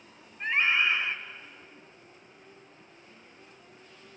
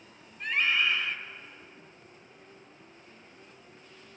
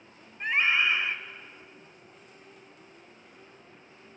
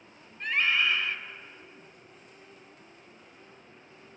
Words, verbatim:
(no speech)